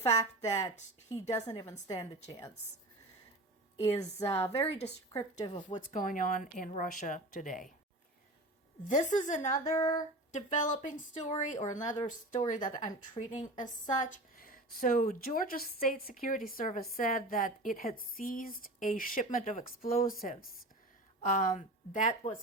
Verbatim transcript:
fact that he doesn't even stand a chance is uh, very descriptive of what's going on in Russia today. This is another developing story, or another story that I'm treating as such. So Georgia State Security Service said that it had seized a shipment of explosives um, that was